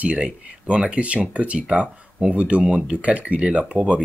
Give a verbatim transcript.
tiré. Dans la question petit a, on vous demande de calculer la probabilité